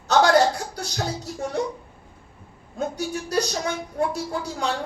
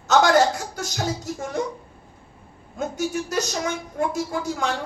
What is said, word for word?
আবার একাত্তর সালে কি হলো? মুক্তিযুদ্ধের সময় কোটি কোটি মানুষ